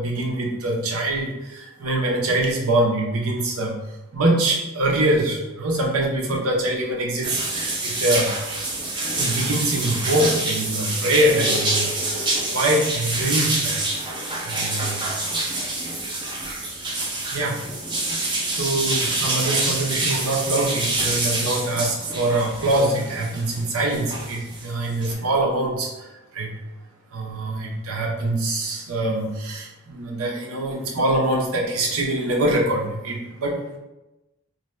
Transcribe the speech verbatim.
begin with the child. When, when a child is born, it begins uh, much earlier, you know, sometimes before the child even exists. It, uh, it begins in hope, in uh, prayer, and quiet dreams. Yeah. So some other conversation is not loud, it uh, does not ask for applause, it happens in silence, it, uh, in small amounts, right? Uh, it happens um, that, you know, in small amounts that history will never record. It, but